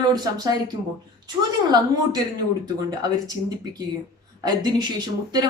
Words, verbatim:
ോട് സംസാരിക്കുമ്പോൾ ചോദ്യങ്ങൾ അങ്ങോട്ട് എറിഞ്ഞു കൊടുത്തുകൊണ്ട് അവർ ചിന്തിപ്പിക്കുകയും അതിനുശേഷം ഉത്തരം